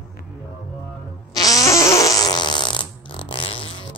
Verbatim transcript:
(no speech)